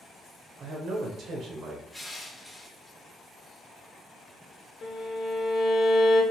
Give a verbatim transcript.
I have no intention, Mike.